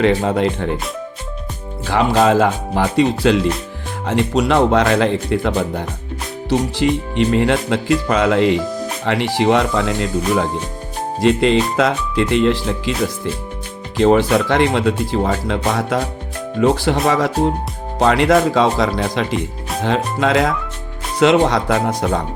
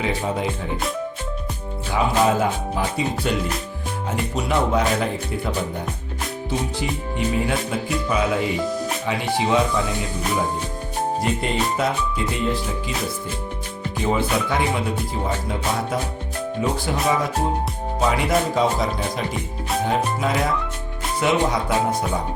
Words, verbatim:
प्रेरणादायी ठरेल. घाम गाळला, माती उचलली आणि पुन्हा उभा राहिला एकतेचा बंधारा. तुमची ही मेहनत नक्कीच फळाला येईल आणि शिवार पाण्याने डुलू लागेल. जेथे एकता तेथे यश नक्कीच असते. केवळ सरकारी मदतीची वाट न पाहता लोकसहभागातून पाणीदार गाव करण्यासाठी झटणाऱ्या सर्व हातांना सलाम.